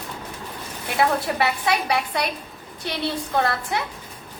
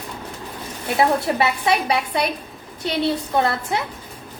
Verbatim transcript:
এটা হচ্ছে back side, back side chain use করা আছে।